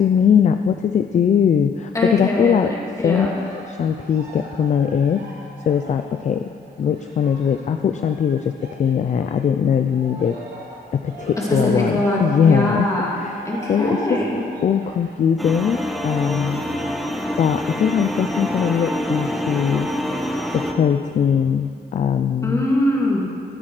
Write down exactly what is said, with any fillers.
mean? What does it do? Because okay. I feel like yeah. shampoos get promoted, so it's like, okay, which one is which? I thought shampoo was just to clean your hair. I didn't know you needed a particular a one. one. Yeah. yeah. Okay. So it's just all confusing. Um, but I think I'm definitely going to look into the protein um, mm.